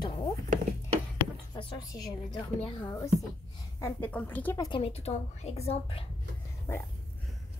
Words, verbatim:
haut. De toute façon, si je veux dormir en haut, c'est un peu compliqué parce qu'elle met tout en exemple. Voilà.